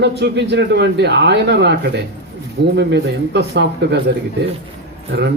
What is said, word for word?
చూపించినటువంటి ఆయన రాకడే భూమి మీద ఎంత సాఫ్ట్ గా జరిగితే